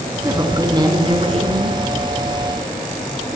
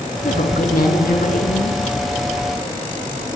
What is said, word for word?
Just one good man.